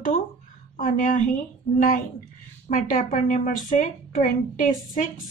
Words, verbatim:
to અને અહીં nine માટે આપણને મળશે ટ્વેન્ટી સિક્સ